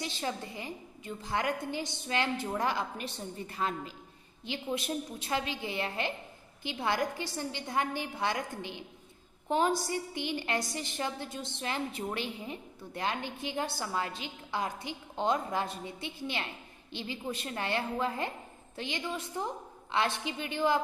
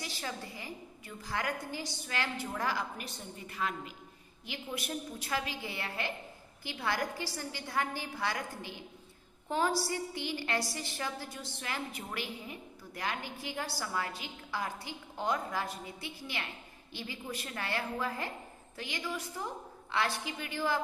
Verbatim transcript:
ऐसे शब्द हैं जो भारत ने स्वयं जोड़ा अपने संविधान में। ये क्वेश्चन पूछा भी गया है कि भारत के संविधान ने भारत ने कौन से तीन ऐसे शब्द जो स्वयं जोड़े हैं। तो ध्यान रखिएगा, सामाजिक, आर्थिक और राजनीतिक न्याय, ये भी क्वेश्चन आया हुआ है। तो ये दोस्तों आज की वीडियो आप